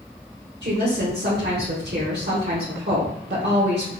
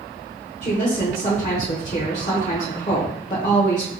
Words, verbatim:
To listen, sometimes with tears, sometimes with hope, but always